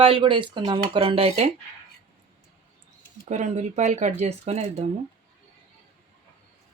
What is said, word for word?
ఉల్లిపాయలు కూడా వేసుకుందాము. ఒక రెండు అయితే ఒక రెండు ఉల్లిపాయలు కట్ చేసుకొని వేద్దాము.